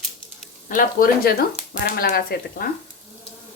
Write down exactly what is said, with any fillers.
நல்லா பொரிஞ்சதும் வரமிளகாய் சேர்த்துக்கலாம்.